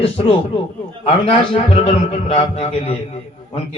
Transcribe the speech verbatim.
स्वरूप अविनाशी परब्रह्म की प्राप्ति के लिए उनके